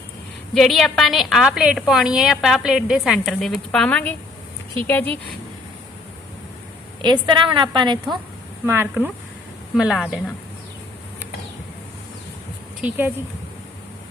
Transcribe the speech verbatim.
ਜਿਹੜੀ ਆਪਾਂ ਨੇ ਆਹ ਪਲੇਟ ਪਾਉਣੀ ਹੈ ਆਪਾਂ ਪਲੇਟ ਦੇ ਸੈਂਟਰ ਦੇ ਵਿੱਚ ਪਾਵਾਂਗੇ। ਠੀਕ ਹੈ ਜੀ, इस तरह हुण आपां ने इत्थों मार्क नूं मिला देना। ठीक है जी।